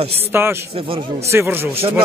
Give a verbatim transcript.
ستطاش صفر جوج صفر جوج.